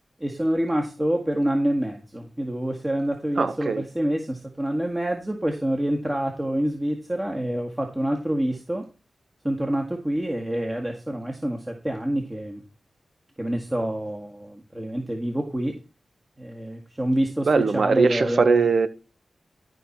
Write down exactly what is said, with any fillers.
E sono rimasto per un anno e mezzo. Io dovevo essere andato via Ah, solo per okay. sei mesi, sono stato un anno e mezzo, poi sono rientrato in Svizzera e ho fatto un altro visto, son tornato qui e adesso oramai sono sette anni che che me ne sto praticamente vivo qui. Ehm, c'ho un visto Bello, ma speciale riesci a dove fare